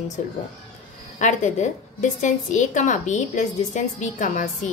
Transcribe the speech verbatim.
சொல்றோம். அடுத்தது distance a, b plus distance b, c